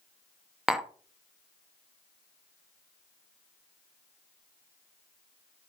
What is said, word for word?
(no speech)